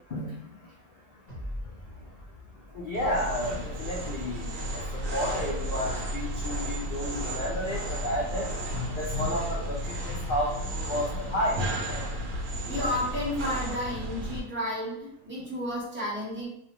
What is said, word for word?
Yeah, definitely. That's the point. Once we truly don't remember it, but I bet that's one of the bucket list house was high. We opted for the energy trial, which was challenging